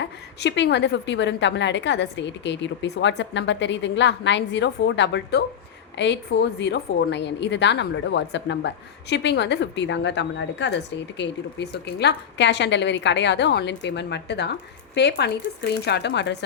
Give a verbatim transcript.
Shipping வந்து fifty வரும் தமிழ்நாடுக்கு, others ரேட்டுக்கு எயிட்டி ருபீஸ். வாட்ஸ்அப் நம்பர் தெரியுதுங்களா? Nine zero four double two eight four zero four nine இதுதான் நம்மளோட வாட்ஸ்அப் நம்பர். ஷிப்பிங் வந்து ஃபிஃப்டி தாங்க தமிழ்நாடுக்கு, அதர்ஸ் ரேட்டுக்கு எயிட்டி ருபீஸ். ஓகேங்களா? கேஷ் ஆன் டெலிவரி கிடையாது, ஆன்லைன் பேமெண்ட் மட்டும் தான். பே பண்ணிவிட்டு ஸ்க்ரீன்ஷாட்டும் அட்ரஸ்